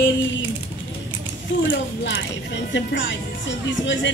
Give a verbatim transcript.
very full of life and surprises. So this was a